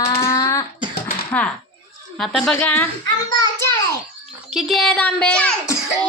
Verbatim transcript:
हा आता बघा किती आहेत आंबे?